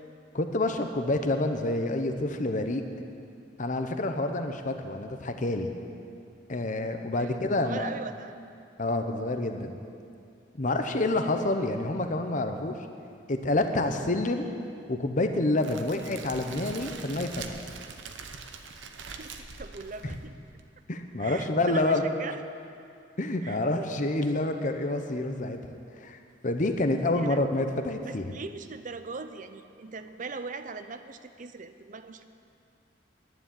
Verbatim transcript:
كنت بشرب كوبايه لبن زي اي طفل بريء. انا على فكره الحوار ده انا مش فاكره، انا ده اتحكى لي. آه وبعد انت كده، كنت صغير قوي وقتها. اه كنت صغير جدا. ما اعرفش ايه اللي حصل، يعني هما كمان ما يعرفوش. اتقلبت على السلم وكوبايه اللبن وقعت على دماغي فالميه فتحت. طب واللبن؟ ما اعرفش بقى اللبن اللبن. شجع. ما اعرفش ايه اللبن كان ايه مصيره ساعتها. فدي كانت اول مره الميه اتفتحت بس فيها. ليه مش للدرجات دي؟ يعني انت الكوبايه لو وقعت على دماغك مش تتكسر، انت دماغك مش